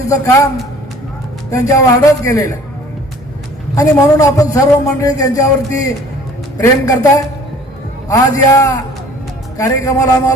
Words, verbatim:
काम त्यांच्या वाढत गेलेलं आहे आणि म्हणून आपण सर्व मंडळी त्यांच्यावरती प्रेम करताय. आज या कार्यक्रमाला